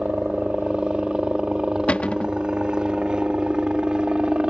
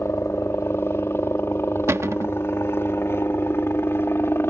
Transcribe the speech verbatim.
(no speech)